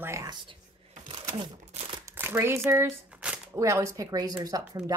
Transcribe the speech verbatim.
last. Razors. We always pick razors up from Dollar